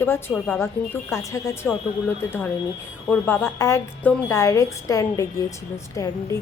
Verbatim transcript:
দেখতে পাচ্ছ ওর বাবা কিন্তু কাছাকাছি অটোগুলোতে ধরেনি, ওর বাবা একদম ডাইরেক্ট স্ট্যান্ডে গিয়েছিল। স্ট্যান্ডে